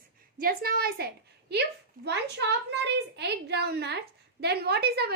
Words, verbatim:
Just now I said, if one sharpener is eight groundnuts, then what is the